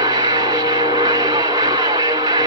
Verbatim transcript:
(no speech)